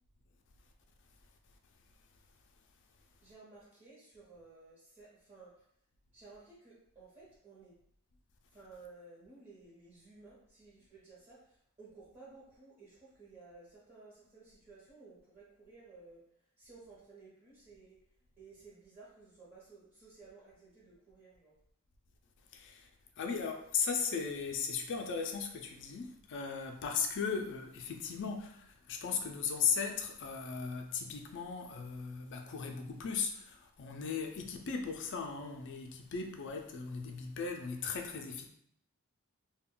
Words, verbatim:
J'ai remarqué sur. euh, c'est- Enfin, j'ai remarqué que, en fait, on est. Enfin, nous, les, les humains, si je peux dire ça, on court pas beaucoup et je trouve qu'il y a certains, certaines situations où on pourrait courir euh, si on s'entraînait plus et, et c'est bizarre que ce soit pas so- socialement accepté de courir, genre. Ah oui, alors ça c'est c'est super intéressant ce que tu dis, euh, parce que euh, effectivement, je pense que nos ancêtres euh, typiquement euh, bah, couraient beaucoup plus. On est équipé pour ça, hein, on est équipé pour être, on est des bipèdes, on est très très efficace